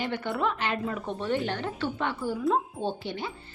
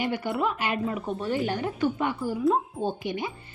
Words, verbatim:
ಬೇಕಾದ್ರೂ ಆ್ಯಡ್ ಮಾಡ್ಕೋಬೋದು, ಇಲ್ಲಾಂದರೆ ತುಪ್ಪ ಹಾಕಿದ್ರೂ ಓಕೆನೇ.